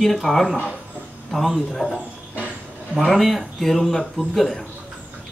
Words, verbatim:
කියන කාරණාව තමන් විතරයි දන්නේ. මරණය තේරුම් ගත් පුද්ගලයා